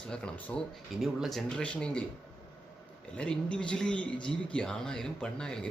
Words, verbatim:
മനസ്സിലാക്കണം. സോ ഇനിയുള്ള ജനറേഷനെങ്കിൽ എല്ലാവരും ഇൻഡിവിജ്വലി ജീവിക്കുക, ആണായാലും പെണ്ണായാലും.